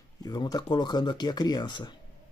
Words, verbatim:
E vamos estar colocando aqui a criança.